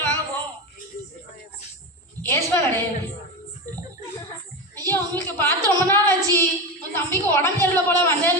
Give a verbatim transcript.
வாங்க போவோம். ஏசுவா கிடையாது. ஐயா உங்களுக்கு பார்த்து ரொம்ப நாள் ஆச்சு. உன் தம்பிக்கு உடம்பு சரியில்லை போல வந்தேன்.